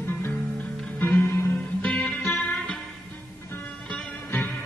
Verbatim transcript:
(no speech)